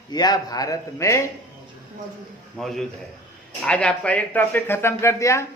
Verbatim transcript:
या भारत में मौजूद है। आज आपका एक टॉपिक खत्म कर दिया।